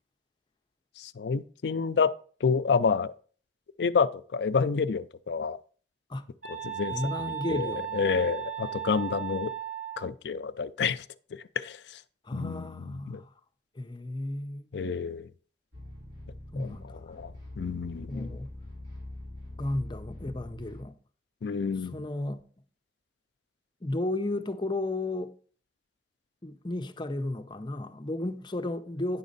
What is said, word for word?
最近だと、あ、まあ、エヴァとか、エヴァンゲリオンとかはあ、結構前エヴァン作見て、ゲリオン。えーあとガンダム関係は大体見てて、うん、ああ、ええ、えー、あとそうなんだ。は、うおん、ガンダム、エヴァンゲリオン。うん、その、どういうところに惹かれるのかな。僕、それを両